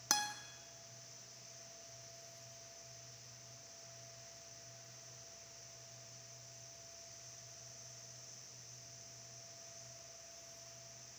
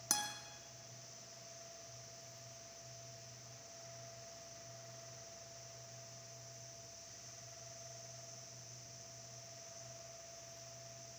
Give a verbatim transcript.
(no speech)